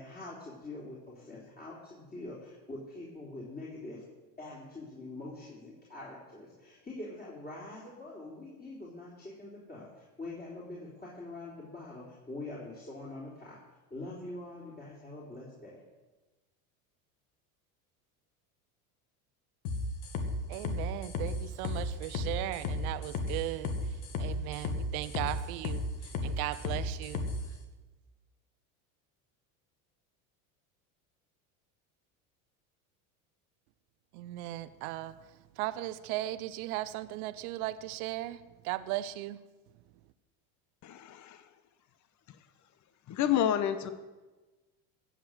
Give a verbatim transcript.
how to deal with offense, how to deal with people with negative attitudes and emotions and characters. He gave us that rise above. We eagles, not chickens or ducks. We ain't got no business quacking around at the bottom when we ought to be soaring on the top. Love you all. You guys have a blessed day. Amen. Thank you so much for sharing, and that was good. Amen. We thank God for you, and God bless you. Amen. Uh, Prophetess Kay, did you have something that you would like to share? God bless you. Good morning to